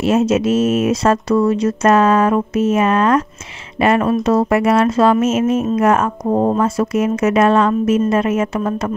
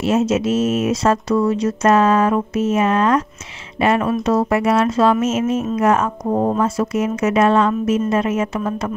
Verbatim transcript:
ya, jadi satu juta rupiah. Dan untuk pegangan suami ini enggak aku masukin ke dalam binder ya teman-teman.